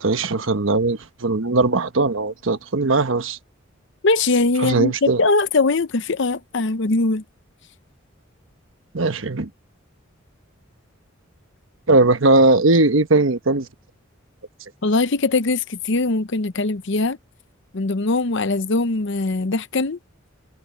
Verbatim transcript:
تعيش في ال- في الأربع حيطان، أو أنت تدخلني معاها بس. ماشي، يعني مش حاسس إن دي يعني كان في مشكلة. آراء سوية وكان في آراء آه، مجنونة. ماشي. طيب احنا ايه ايه تاني تاني؟ والله في كاتيجوريز كتير ممكن نتكلم فيها، من ضمنهم وألذهم آه، ضحكا.